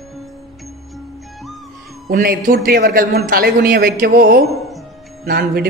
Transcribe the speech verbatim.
உன்னை தூற்றியவர்கள் முன் தலைகுனிய வைக்கவோ நான் விடு